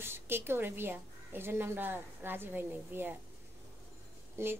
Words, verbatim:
কে কে ওরে বিয়া, এই জন্য আমরা রাজি হই নাই বিয়া।